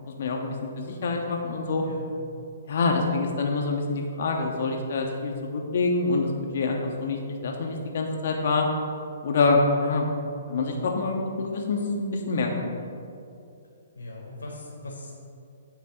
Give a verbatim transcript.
muss man ja auch 'n bisschen für Sicherheit machen und so. Ja, deswegen ist dann immer so 'n bisschen die Frage: Soll ich da jetzt viel zurücklegen und das Budget einfach so niedrig lassen, wie's die ganze Zeit war? Oder, ja, kann man sich doch mal guten Gewissens 'n bisschen mehr gönnen? Ja, und was was